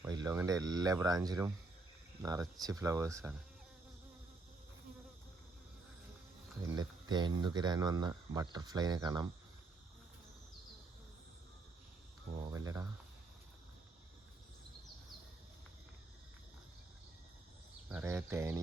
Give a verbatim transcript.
White ലോങ്ങിൻ്റെ എല്ലാ ബ്രാഞ്ചിലും നിറച്ച് ഫ്ലവേഴ്സാണ്. അതിൻ്റെ തേൻ നുകരാൻ വന്ന ബട്ടർഫ്ലൈനെ കാണാം. പോവല്ലടാ. നിറയെ തേനി.